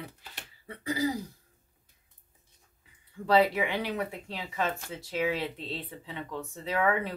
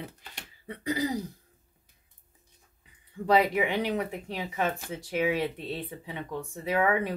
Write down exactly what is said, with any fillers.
But you're ending with the King of Cups, the Chariot, the Ace of Pentacles. So there are new